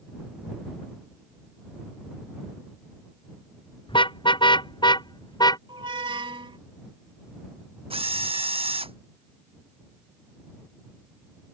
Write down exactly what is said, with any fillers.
(no speech)